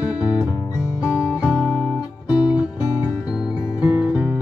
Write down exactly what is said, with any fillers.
(no speech)